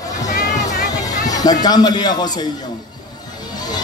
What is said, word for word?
Nagkamali ako sa inyo.